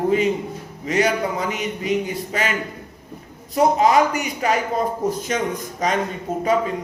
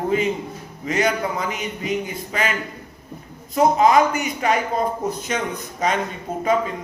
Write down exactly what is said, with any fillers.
doing, where the money is being spent. So all these type of questions can be put up in